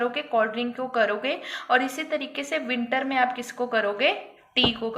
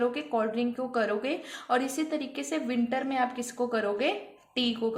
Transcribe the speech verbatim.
करोगे, cold drink को करोगे, और इसी तरीके से विंटर में आप किसको करोगे, टी को